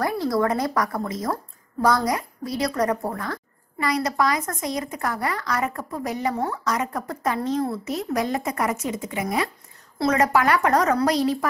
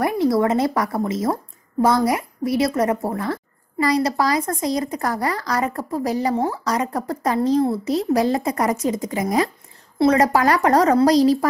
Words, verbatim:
நீங்கள் உடனே பார்க்க முடியும். வாங்க வீடியோக்குள்ளே போகலாம். நான் இந்த பாயசம் செய்கிறதுக்காக அரை கப்பு வெல்லமும் அரை கப்பு தண்ணியும் ஊற்றி வெல்லத்தை கரைச்சி எடுத்துக்கிறேங்க. உங்களோட பலாப்பழம் ரொம்ப இனிப்பாக